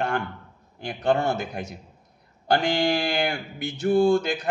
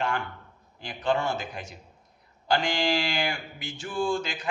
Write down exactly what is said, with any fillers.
કાન, અહીંયા કર્ણ દેખાય છે. અને બીજું દેખાય